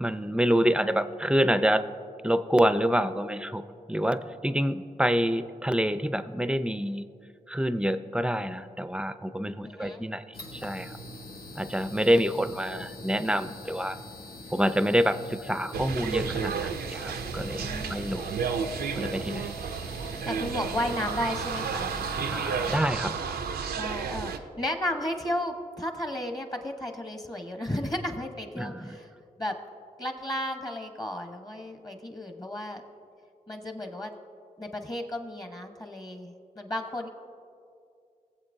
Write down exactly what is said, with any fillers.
มันไม่รู้สิ อาจจะแบบคลื่นอาจจะรบกวนหรือเปล่าก็ไม่ รู้ หรือว่าจริง ๆ ไปทะเลที่แบบไม่ได้มีคลื่นเยอะก็ได้นะ แต่ว่าผมก็ไม่รู้จอืะไปอฮึ ที่ไหน ใช่ครับ อาจจะไม่ได้มีคนมาแนะนำ หรือว่าผมอาจจะไม่ได้แบบศึกษาข้อมูลเยอะขนาดนั้น อย่างเงี้ยครับ ก็เลยไม่รู้ว่าจะไปที่ไหน แต่คุณหมวกว่ายน้ำได้ใช่ไหมคะ? ได้ครับ ใช่ เออ แนะนำให้เที่ยว ถ้าทะเลเนี่ย ประเทศไทยทะเลสวยเยอะ นะ แนะนำให้ไปเทอี่ยวา แบบล่าง ๆ ทะเลก่อน แล้วค่อยไปที่อื่น เพราะว่ามันจะเหมือนกับว่า ในประเทศก็มีอะนะทะเล เหมือนบางคน